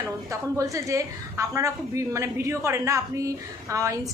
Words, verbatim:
তখন বলছে যে আপনারা খুব মানে ভিডিও করেন না, আপনি